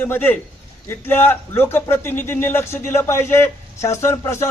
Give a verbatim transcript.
मध्ये इथल्या लोकप्रतिनिधींनी लक्ष दिलं पाहिजे. शासन प्रशासन